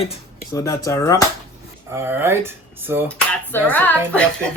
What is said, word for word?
So that's a wrap. All right. So that's, that's a wrap. The end of the